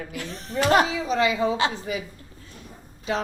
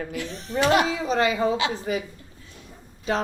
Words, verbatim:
I mean, really, what I hope is that